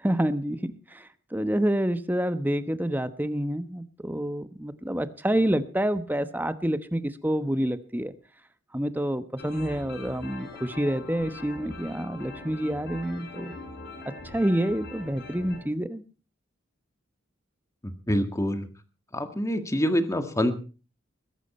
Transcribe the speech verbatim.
हाँ जी। तो जैसे रिश्तेदार दे के तो जाते ही हैं, तो मतलब अच्छा ही लगता है, पैसा आती लक्ष्मी किसको बुरी लगती है। हमें तो पसंद है और हम खुश ही रहते हैं इस चीज़ में कि हाँ, लक्ष्मी जी आ रही हैं, तो अच्छा ही है, ये तो बेहतरीन चीज़ है। बिल्कुल, आपने चीज़ों को इतना फन